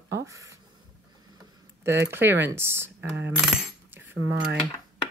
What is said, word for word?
off. The clearance um, for my